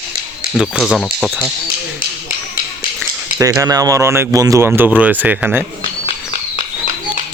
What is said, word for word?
দুঃখজনক কথা। তো এখানে আমার অনেক বন্ধু বান্ধব রয়েছে এখানে।